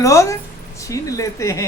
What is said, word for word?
लोग छीन लेते हैं।